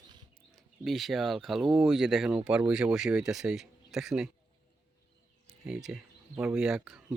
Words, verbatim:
বিশাল খাল। ওই যে দেখেন ওপার বইসা বসে হইতেছে, দেখছেন এই যে ওপার বইয়া